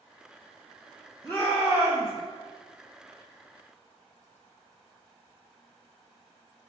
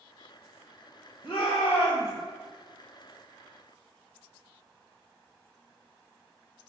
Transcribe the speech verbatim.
Land!